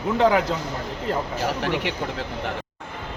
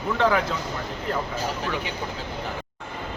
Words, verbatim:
ಗೂಂಡಾ ರಾಜ್ಯವನ್ನು ಮಾಡಲಿಕ್ಕೆ ಯಾವ ಕಾರಣ